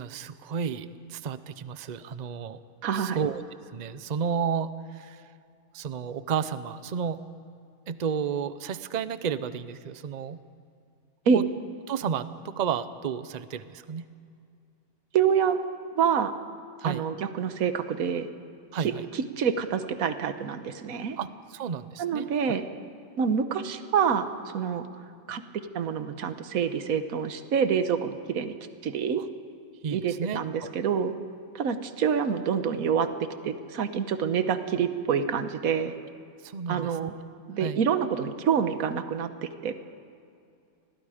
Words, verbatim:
あ、すごい伝わってきます。あの、はい。そうですね、そのそのお母様、その、えっと、差し支えなければでいいんですけど、その、おおええ。父様とかはどうされてるんですかね？父親は、あはい。の、逆の性格で、はいはい。ききっちり片付けたいタイプなんですね。あ、そうなんでなすね。はい。ので、ま、昔は、その、買ってきたものもちゃんと整理整頓して、冷蔵庫も綺麗にきっちあ、りいい入ですね。れてたんですはい。けど、ただ父親もどんどん弱ってきて、最近ちょっと寝たきりっぽい感じで、そうなんですね。あの、で、はい。いろんなことに興味がなくなってきて